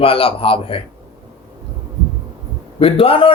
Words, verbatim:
वाला भाव है। विद्वानों